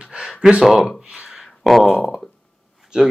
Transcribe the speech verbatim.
그래서 어 저기